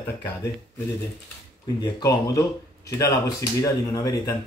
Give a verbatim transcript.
attaccate, vedete? Quindi è comodo, ci dà la possibilità di non avere tanti